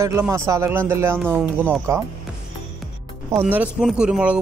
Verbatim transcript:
ആയിട്ടുള്ള മസാലകൾ എന്തെല്ലാം നമുക്ക് നോക്കാം. ഒന്നര സ്പൂൺ കുരുമുളക്